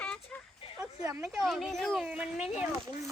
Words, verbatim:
ก็เสือไม่จะออกนี่ลูกมันไม่ได้ออก